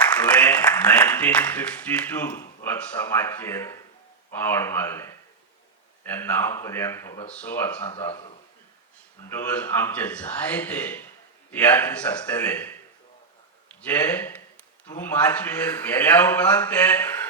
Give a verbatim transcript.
तुवें nineteen fifty to वर्सा माचयेर powered मारलें तेन्ना हांव पर्यंत फकत स वर्सांचो आसलो. म्हणटकच आमचे जायते तियात्रीस आसतले जे तूं माचयेर गेल्या उपरांत ते